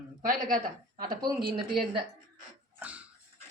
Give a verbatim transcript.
पाहिलं का आता आता पाहून घेईन ना ती एकदा